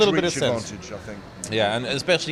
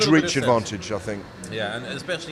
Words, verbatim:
reach advantage, I think. Yeah, and especially